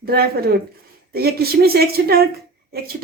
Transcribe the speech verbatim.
Dry fruit. तो ये किशमिश एक छिटक, एक छिटक